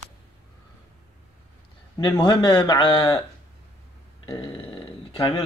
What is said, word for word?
من المهم مع الكاميرا